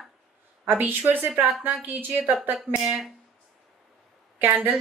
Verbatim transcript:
अब ईश्वर से प्रार्थना कीजिए, तब तक मैं कैंडल